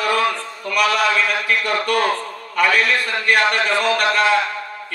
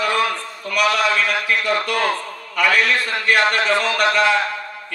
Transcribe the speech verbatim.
करून तुम्हाला विनंती करतो, आलेली संधी आता गमावू नका।